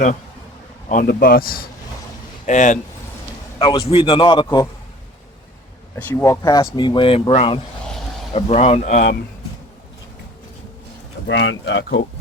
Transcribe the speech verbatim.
on the bus, and I was reading an article, and she walked past me wearing brown, a brown, um, a brown uh, coat.